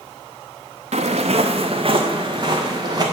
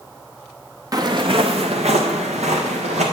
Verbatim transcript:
(no speech)